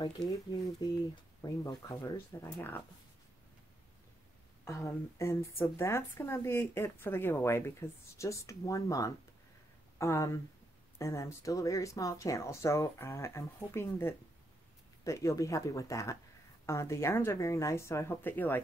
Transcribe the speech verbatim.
I gave you the rainbow colors that I have. Um, and so that's going to be it for the giveaway because it's just one month. Um, and I'm still a very small channel, so uh, I'm hoping that, that you'll be happy with that. Uh, the yarns are very nice, so I hope that you like